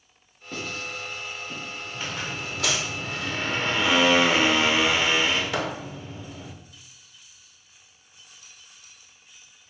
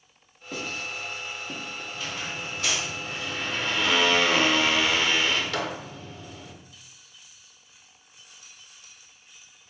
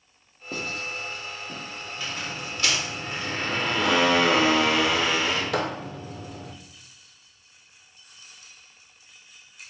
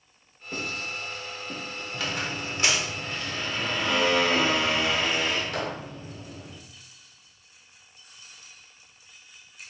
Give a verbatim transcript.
(no speech)